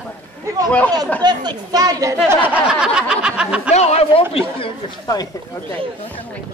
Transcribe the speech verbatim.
Well, this excited. No, I won't be this excited. Okay.